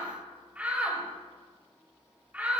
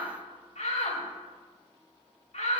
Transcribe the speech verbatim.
(no speech)